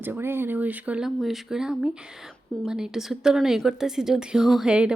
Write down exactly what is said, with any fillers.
যে পরে এখানে উইশ করলাম, উইশ করে আমি মানে একটু সুতরাং ই করতেছি, যদিও এইটা